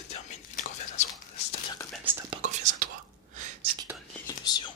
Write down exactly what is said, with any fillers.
détermine une confiance en soi. C'est-à-dire que même si tu n'as pas confiance en toi, si tu donnes l'illusion